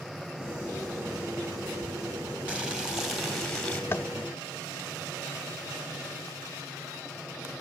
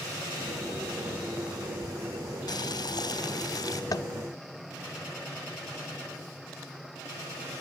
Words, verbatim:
(no speech)